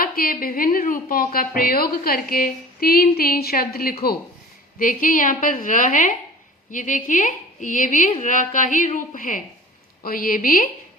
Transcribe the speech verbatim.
के विभिन्न रूपों का प्रयोग करके तीन तीन शब्द लिखो। देखिए यहाँ पर र है, ये देखिए ये भी र का ही रूप है और ये भी